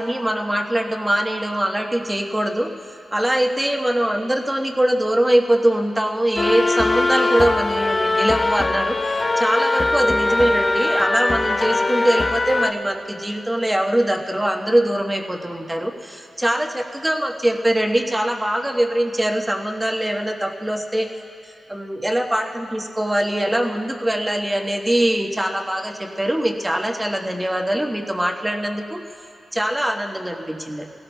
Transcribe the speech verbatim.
అని మనం మాట్లాడడం మానేయడం అలాంటివి చేయకూడదు. అలా అయితే మనం అందరితోని కూడా దూరం అయిపోతూ ఉంటాము. ఏ సంబంధాలు కూడా మనయి నిలవవు అన్నారు. చాలా వరకు అది నిజమేనండి. అలా మనం చేసుకుంటూ వెళ్ళిపోతే మరి మనకి జీవితంలో ఎవరు దక్కరు. అందరూ దూరం అయిపోతూ ఉంటారు. చాలా చక్కగా మాకు చెప్పారండి. చాలా బాగా వివరించారు. సంబంధాల్లో ఏమైనా తప్పులొస్తే హ్మ్. ఎలా పాఠం తీసుకోవాలి? ఎలా ముందుకు వెళ్ళాలి? అనేది చాలా బాగా చెప్పారు. మీకు చాలా చాలా ధన్యవాదాలు. మీతో మాట్లాడినందుకు చాలా ఆనందంగా అనిపించిందండి.